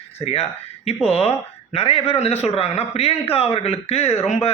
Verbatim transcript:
சரியா? இப்போது நிறைய பேர் வந்து என்ன சொல்கிறாங்கன்னா, பிரியங்கா அவர்களுக்கு ரொம்ப